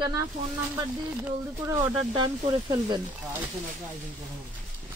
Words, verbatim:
ঠিকানা phone number দিয়ে জলদি করে অর্ডার ডান করে ফেলবেন।